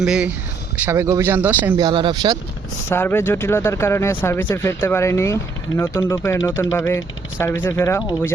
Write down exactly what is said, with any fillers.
MB সাবেক অভিযান দশ এমবি আলা রাফসাদ। সার্ভে জটিলতার কারণে সার্ভিসে ফিরতে পারেনি, নতুন রূপে নতুনভাবে সার্ভিসে ফেরা অভিযান।